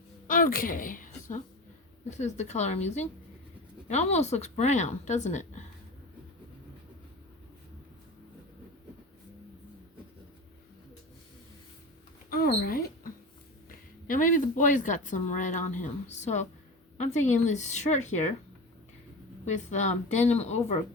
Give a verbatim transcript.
Okay, so this is the color I'm using. It almost looks brown, doesn't it? Alright. Now maybe the boy's got some red on him. So I'm thinking this shirt here with um, denim over